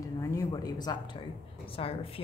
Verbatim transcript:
and I knew what he was up to, so I refused.